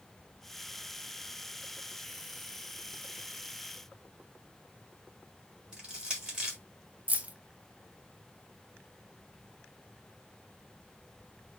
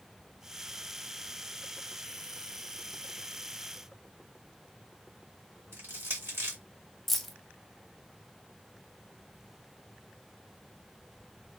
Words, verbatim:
(no speech)